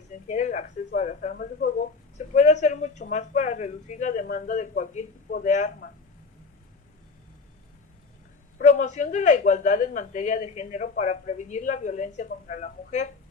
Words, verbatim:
restringir el acceso a las armas de fuego, se puede hacer mucho más para reducir la demanda de cualquier tipo de arma. Promoción de la igualdad en materia de género para prevenir la violencia contra la mujer.